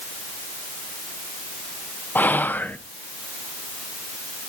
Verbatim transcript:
I